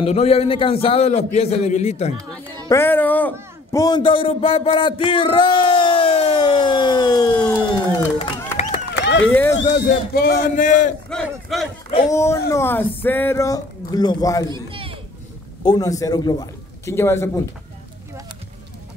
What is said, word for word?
Cuando uno ya viene cansado, los pies se debilitan. Pero, punto grupal para ti, Rey. Y eso se pone uno a cero global. uno a cero global. ¿Quién lleva ese punto?